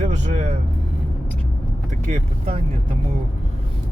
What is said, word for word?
Це вже таке питання, тому